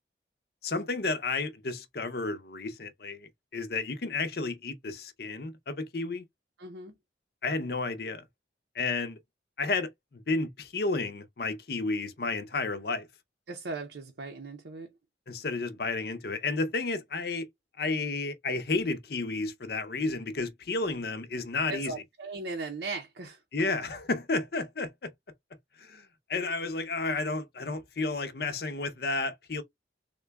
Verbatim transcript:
Something that I discovered recently is that you can actually eat the skin of a kiwi. Mhm. I had no idea, and I had been peeling my kiwis my entire life Instead of just biting into it? instead of just biting into it, and the thing is, I I I hated kiwis for that reason because peeling them is not It's a easy. pain in the neck. Yeah. And I was like, "Oh, I don't I don't feel like messing with that peel"